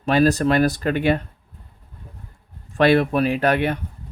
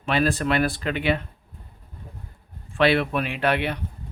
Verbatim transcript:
Minus से minus cut गया, five upon eight आ गया।